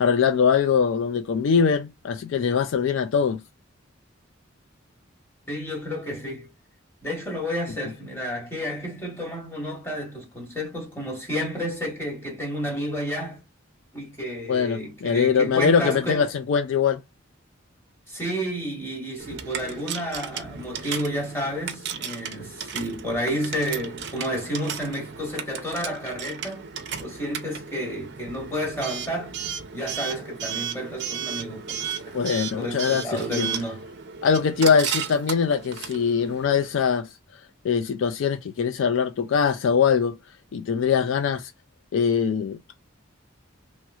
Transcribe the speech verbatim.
arreglando algo donde conviven, así que les va a hacer bien a todos. Sí, yo creo que sí. De hecho, lo voy a hacer. Mira, aquí, aquí estoy tomando nota de tus consejos. Como siempre, sé que, que tengo un amigo allá y Bueno, que, me que, alegro, que me alegro que cuentas me con... tengas en cuenta igual. Sí, y, y si por algún motivo, ya sabes, eh, si por ahí se, como decimos en México, se te atora la carreta o sientes que, que no puedes avanzar, ya sabes que también cuentas con un amigo por, Bueno, por muchas estos gracias. lados del Y mundo. algo que te iba a decir también era que si en una de esas eh, situaciones que querés arreglar tu casa o algo y tendrías ganas, eh,